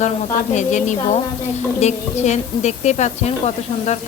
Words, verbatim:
মতো ভেজে নিব। দেখছেন দেখতেই পাচ্ছেন কত সুন্দর